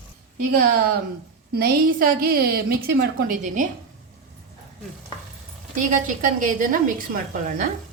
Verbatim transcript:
ಈಗ ನೈಸಾಗಿ ಮಿಕ್ಸಿ ಮಾಡ್ಕೊಂಡಿದ್ದೀನಿ. ಈಗ ಚಿಕನ್ಗೆ ಇದನ್ನು ಮಿಕ್ಸ್ ಮಾಡ್ಕೊಳ್ಳೋಣ.